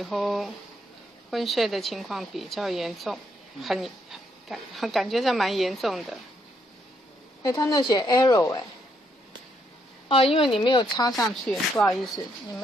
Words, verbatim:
以后昏睡的情况比较严重，很感感觉上蛮严重的。哎，他那写 error 哎，哦，因为你没有插上去，不好意思，你们。